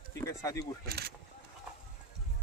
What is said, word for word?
ती काही साधी गोष्ट नाही.